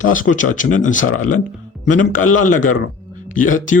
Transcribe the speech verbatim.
ታስኮቻችንን እንሰራለን። ምንም ቀላል ነገር ነው። የቲዩብ